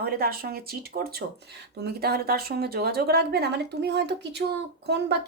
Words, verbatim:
তাহলে তার সঙ্গে চিট করছো? তুমি কি তাহলে তার সঙ্গে যোগাযোগ রাখবে না? মানে তুমি হয়তো কিছুক্ষণ বা